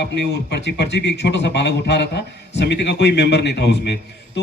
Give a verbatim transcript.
आपने वो पर्ची पर्ची भी एक छोटा सा बालक उठा रहा था, समिति का कोई मेंबर नहीं था उसमें। तो